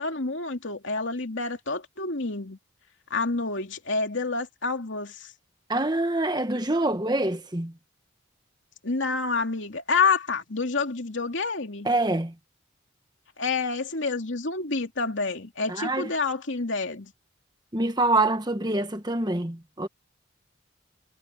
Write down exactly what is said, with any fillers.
muito, ela libera todo domingo à noite. É The Last of Us. Ah, é do jogo esse? Não, amiga. Ah, tá. Do jogo de videogame? É. É esse mesmo, de zumbi também. É tipo Ai, The Walking Dead. me falaram sobre essa também.